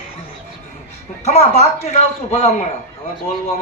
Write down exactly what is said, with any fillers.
ખમા ભાગ કે જાવ છું ભલા મળા હવે બોલવા